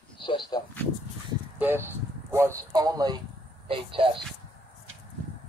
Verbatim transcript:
system. This was only a test.